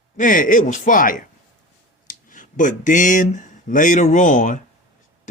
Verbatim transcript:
Man, it was fire. But then later on,